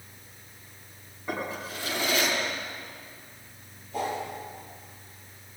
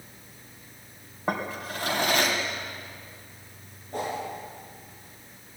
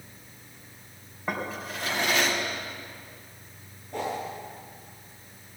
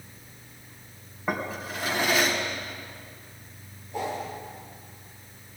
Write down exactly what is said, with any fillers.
(no speech)